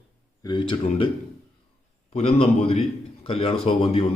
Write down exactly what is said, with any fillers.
രചിച്ചിട്ടുണ്ട്. പുലം നമ്പൂതിരി കല്യാണ സൗഗന്ധികം